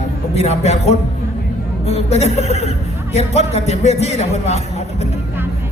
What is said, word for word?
ผมมีนำแปดคนเห็นคนกับเต็มเวทีแต่เพื่อนว่า